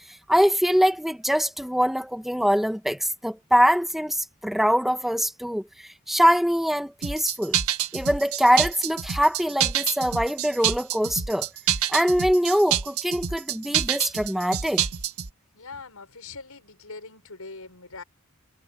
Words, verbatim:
I feel like we just won a cooking Olympics. The pan seems proud of us too, shiny and peaceful. Even the carrots look happy like they survived a roller coaster. And we knew cooking could be this dramatic. Yeah, I'm officially declaring today a miracle.